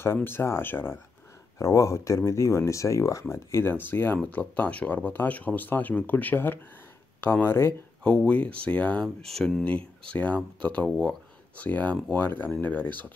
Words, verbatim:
خمسة عشر. رواه الترمذي والنسائي وأحمد. إذن صيام ثلاثة عشر وأربعة عشر وخمسة عشر من كل شهر قمري هو صيام سني، صيام تطوع، صيام وارد عن النبي عليه الصلاة والسلام.